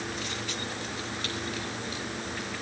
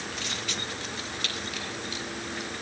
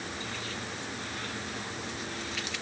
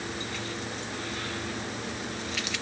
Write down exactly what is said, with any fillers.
(no speech)